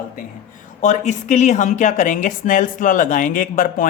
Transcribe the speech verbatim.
हैं। और इसके लिए हम क्या करेंगे, स्नेल्स लॉ लगाएंगे। एक बार पॉइंट